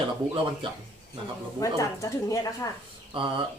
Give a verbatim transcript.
ระบุแล้ววันจันทร์นะครับระบุวันจันทร์จะถึงเนี้ยนะคะ